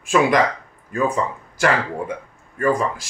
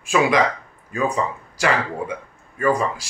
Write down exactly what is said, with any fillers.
宋代有仿战国的，有仿